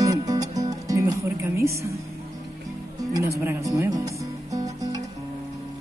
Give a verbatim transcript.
mi mejor camisa y unas bragas nuevas.